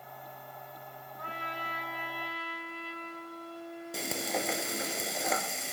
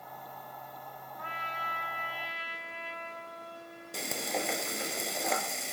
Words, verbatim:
(no speech)